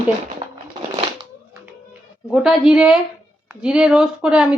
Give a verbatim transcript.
গোটা জিরে জিরে রোস্ট করে আমি